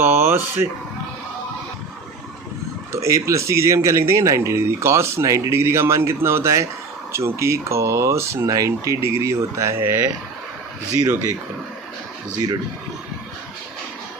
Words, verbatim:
Cos, तो ए plus सी की जगह हम क्या लिख देंगे ninety degree. Cos ninety degree का मान कितना होता है, चूँकि कॉस नाइन्टी डिग्री होता है ज़ीरो के इक्वल, ज़ीरो डिग्री।